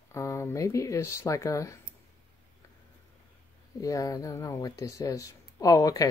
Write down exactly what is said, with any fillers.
Uh, maybe it's like a... Yeah, I don't know what this is. Oh, okay.